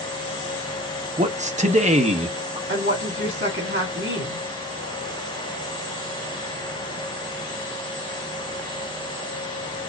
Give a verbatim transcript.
What's today? And what does your second half mean?